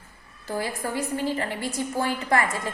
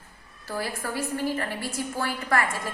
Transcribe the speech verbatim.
તો એકસો વીસ મિનિટ અને બીજી પોઈન્ટ પાંચ એટલે